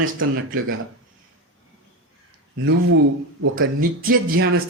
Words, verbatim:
ఇస్తున్నట్లుగా నువ్వు ఒక నిత్య ధ్యాన